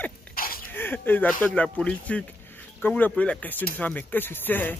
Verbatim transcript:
Et ils appellent la politique. Quand vous leur posez la question, mais qu'est-ce que c'est?